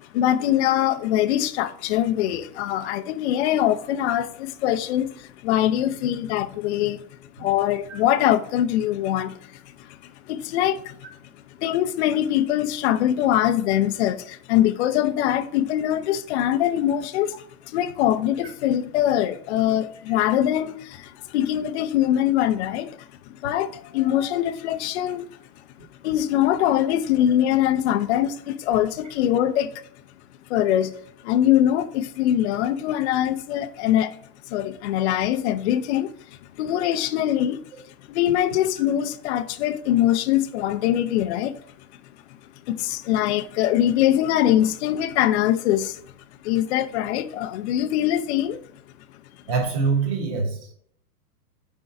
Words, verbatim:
but in a very structured way. Uh, I think A I often asks these questions: Why do you feel that way? Or what outcome do you want? It's like things many people struggle to ask themselves, and because of that, people learn to scan their emotions through a cognitive filter uh, rather than speaking with a human one, right? But emotion reflection is not always linear, and sometimes it's also chaotic for us. And you know, if we learn to analyze, ana- sorry, analyze everything too rationally, we might just lose touch with emotional spontaneity, right? It's like uh, replacing our instinct with analysis. Is that right? Uh, do you feel the same? Absolutely, yes.